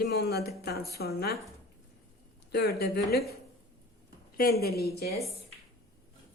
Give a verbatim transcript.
limonladıktan sonra dörde bölüp rendeleyeceğiz.